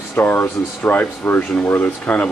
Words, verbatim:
Stars and Stripes version where there's kind of